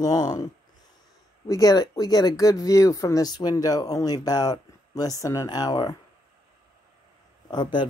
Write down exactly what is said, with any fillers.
long. We get a, we get a good view from this window, only about less than an hour. Our bed